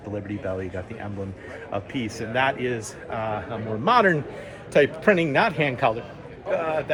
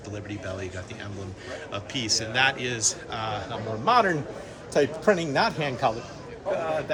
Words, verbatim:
The Liberty Bell, you got the emblem of peace, and that is uh, a more modern type printing, not hand colored. Uh,